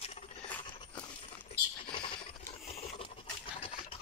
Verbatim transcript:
(no speech)